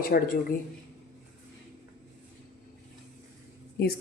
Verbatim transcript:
ਛੱਡ ਜੂਗੀ। ਇਸ